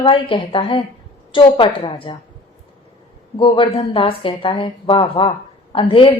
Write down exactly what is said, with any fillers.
भाई कहता है चौपट राजा। गोवर्धन दास कहता है वाह वाह, अंधेर